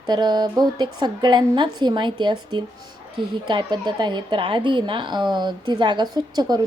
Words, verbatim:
तर बहुतेक सगळ्यांनाच हे माहिती असतील की ही काय पद्धत आहे. तर आधी ना ती जागा स्वच्छ करून